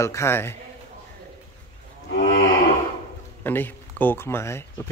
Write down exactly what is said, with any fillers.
khải anh đi cô không ai